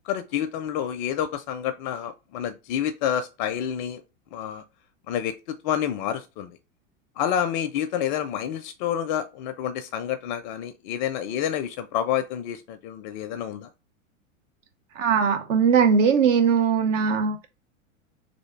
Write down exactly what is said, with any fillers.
ఒకరి జీవితంలో ఏదో ఒక సంఘటన మన జీవిత స్టైల్‌ని మా మన వ్యక్తిత్వాన్ని మారుస్తుంది. అలా మీ జీవితంలో ఏదైనా మైల్ స్టోన్‌గా ఉన్నటువంటి సంఘటన గాని, ఏదైనా ఏదైనా విషయం ప్రభావితం చేసినటువంటిది ఏదైనా ఉందా? ఆ! ఉందండి. నేను నా